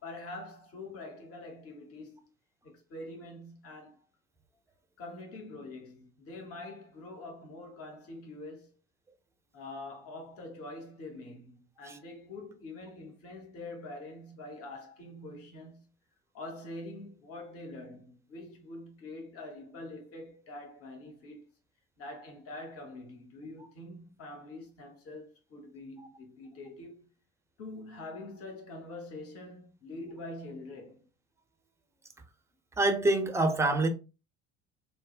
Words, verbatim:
Perhaps through practical activities, experiments, and community projects, they might grow up more conscious uh, of the choice they make, and they could even influence their parents by asking questions or sharing what they learn, which would create a ripple effect that benefits that entire community. Do you think families themselves could be repetitive to having such conversation lead by children? I think a family